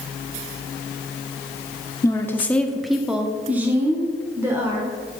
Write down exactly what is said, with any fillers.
In order to save the people, Jeanne d'Arc